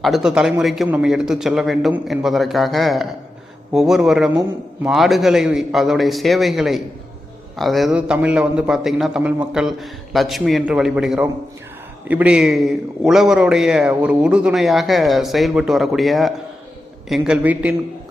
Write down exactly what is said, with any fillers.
அடுத்த தலைமுறைக்கும் நம்ம எடுத்து செல்ல வேண்டும் என்பதற்காக ஒவ்வொரு வருடமும் மாடுகளை அதோடைய சேவைகளை, அதாவது தமிழில் வந்து பார்த்திங்கன்னா தமிழ் மக்கள் லட்சுமி என்று வழிபடுகிறோம். இப்படி உழவருடைய ஒரு உறுதுணையாக செயல்பட்டு வரக்கூடிய எங்கள் வீட்டின்